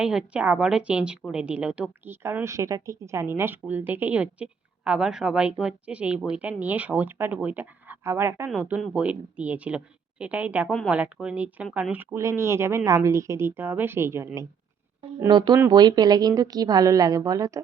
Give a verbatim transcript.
হচ্ছে আবারও চেঞ্জ করে দিল। তো কী কারণ সেটা ঠিক জানি না, স্কুল থেকেই হচ্ছে আবার সবাইকে হচ্ছে সেই বইটা নিয়ে সহজপাঠ বইটা আবার একটা নতুন বই দিয়েছিল। সেটাই দেখো মলাট করে নিচ্ছিলাম, কারণ স্কুলে নিয়ে যাবে নাম লিখে দিতে হবে, সেই জন্যেই। নতুন বই পেলে কিন্তু কি ভালো লাগে বলো তো।